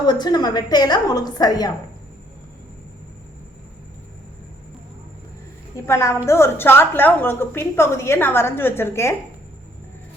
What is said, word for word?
வச்சு நம்ம வெட்டையில் உங்களுக்கு சரியாகும். இப்போ நான் வந்து ஒரு சார்ட்டில் உங்களுக்கு பின்பகுதியை நான் வரைஞ்சி வச்சுருக்கேன்.